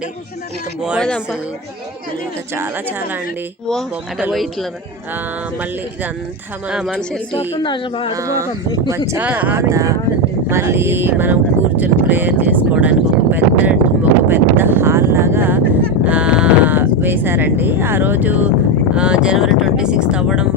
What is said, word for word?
ఇంకా బర్డ్స్ ఇంకా చాలా చాలా అండి బొమ్మలు. మళ్ళీ ఇదంతా మనం వచ్చిన తర్వాత మళ్ళీ మనం కూర్చొని ప్రేయర్ చేసుకోవడానికి ఒక పెద్ద ఒక పెద్ద హాల్ లాగా వేశారండి. ఆ రోజు జనవరి ట్వంటీ సిక్స్త్ అవ్వడం